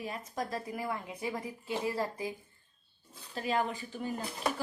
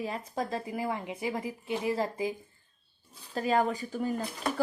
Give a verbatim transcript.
याच पद्धतीने वांग्याचे भरीत केले जाते. तर यावर्षी तुम्ही नक्की